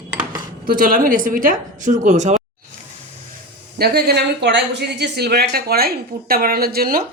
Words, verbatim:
তো চলো আমি রেসিপিটা শুরু করবো। সবাই দেখো এখানে আমি কড়াই বসিয়ে দিচ্ছি, সিলভার একটা কড়াই পুরটা বানানোর জন্য।